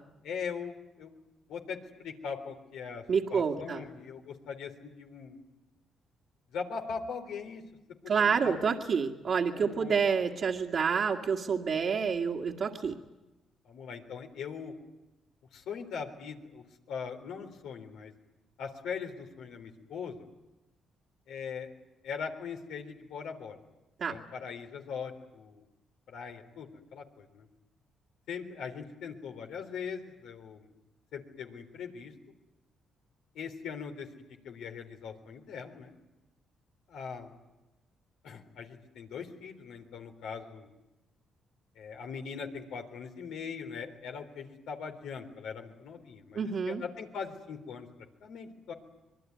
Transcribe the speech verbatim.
É, eu eu vou até te explicar qual que é a Me conta. situação e eu gostaria, assim, de um desabafar com alguém, se você puder me dar Claro, tô um aqui. Olha, o que eu um puder te ajudar, o que eu souber, eu eu tô aqui. Vamos lá, então, eu o sonho da vida, os ah, não o sonho, mas as férias do sonho da minha esposa, eh, era conhecer a ilha de Bora Bora, que é um Tá. paraíso exótico, praia, tudo, aquela coisa, né. Sempre a gente tentou várias vezes, eu sempre teve um imprevisto. Esse ano eu decidi que eu ia realizar o sonho dela, né. Ah, a gente tem dois filhos, né, então no caso, eh, a menina tem quatro anos e meio, né, era o que a gente estava adiando, porque ela era muito novinha, mas esse ano ela Uhum. tem quase cinco anos praticamente, só